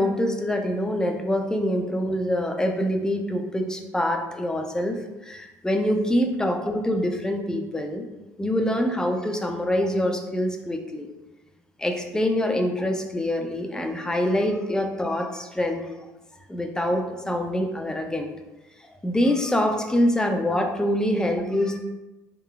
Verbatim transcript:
Noticed that you know networking improves uh, ability to pitch path yourself. When you keep talking to different people, you learn how to summarize your skills quickly, explain your interests clearly, and highlight your thoughts strengths without sounding arrogant. These soft skills are what truly help you